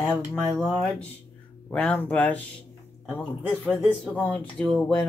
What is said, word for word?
I have my large round brush, and this for this we're going to do a wet